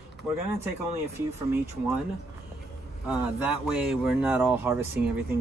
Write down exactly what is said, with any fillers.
We're gonna take only a few from each one. Uh, that way we're not all harvesting everything